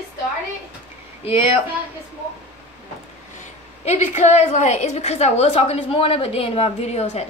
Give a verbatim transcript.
Started? Yeah. It's because like it's because I was talking this morning, but then my videos had